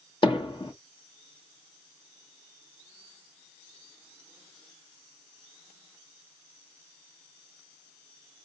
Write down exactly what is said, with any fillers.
(no speech)